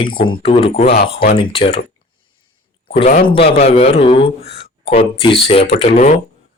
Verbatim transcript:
గుంటూరుకు ఆహ్వానించారు. గులాం బాబా గారు కొద్దిసేపటిలో